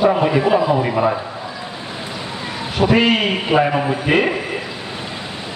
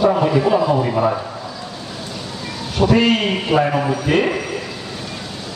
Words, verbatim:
কোরআন মাহফিল মারা সঠিক লাইনের মধ্যে